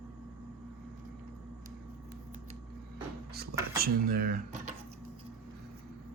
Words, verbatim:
Slide chin there.